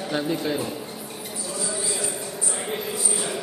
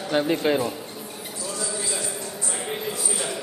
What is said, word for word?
Saya beli Cairo.